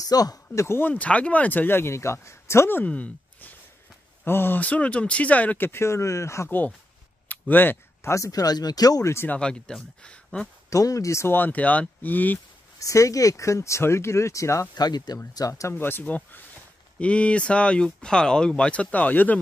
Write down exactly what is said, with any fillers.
써. 근데 그건 자기만의 전략이니까. 저는 어, 술을 좀 치자 이렇게 표현을 하고, 왜? 다시 표현하자면 겨울을 지나가기 때문에 어? 동지 소환 대한 이 세 개의 큰 절기를 지나가기 때문에. 자, 참고하시고 이사육팔 어 이거 많이 쳤다. 여덟